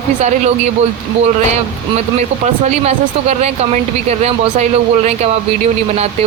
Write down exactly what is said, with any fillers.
काफ़ी सारे लोग ये बोल बोल रहे हैं, मतलब मेरे को पर्सनली मैसेज तो कर रहे हैं, कमेंट भी कर रहे हैं, बहुत सारे लोग बोल रहे हैं कि अब आप वीडियो नहीं बनाते